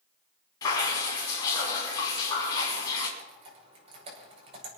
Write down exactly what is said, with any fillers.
(no speech)